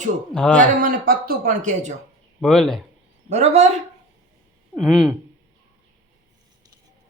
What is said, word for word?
છું ત્યારે મને પત્તું પણ કહેજો. બોલે. બરોબર. હમ